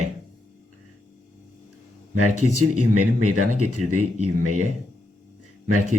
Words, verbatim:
Merkezcil ivmenin meydana getirdiği ivmeye merkezcil